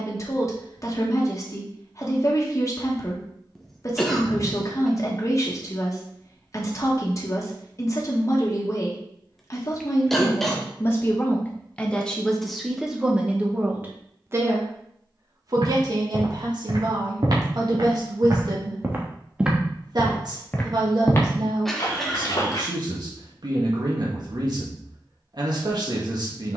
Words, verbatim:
been told that Her Majesty had a very fierce temper, but seeing her so kind and gracious to us, and talking to us in such a motherly way, I thought my impressions must be wrong and that she was the sweetest woman in the world. There, forgetting and passing by are the best wisdom. That have I learnt now. So chooses be in agreement with reason, and especially if this be